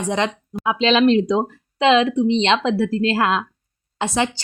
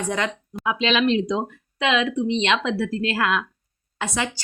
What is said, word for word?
बाजारात आपल्याला मिळतो. तर तुम्ही या पद्धतीने हा असा